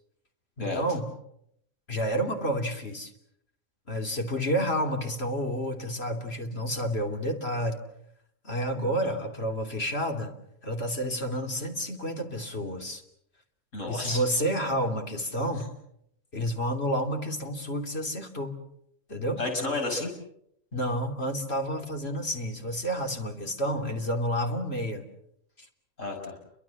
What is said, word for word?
É. Então, já era uma prova difícil. Mas você podia errar uma questão ou outra, sabe? Podia não saber algum detalhe. Aí agora, a prova fechada, ela está selecionando cento e cinquenta pessoas. E se Nossa. você errar uma questão, eles vão anular uma questão sua que você acertou. Entendeu? Antes não era assim? Não, antes estava fazendo assim. Se você errasse uma questão, eles anulavam meia. Ah, tá.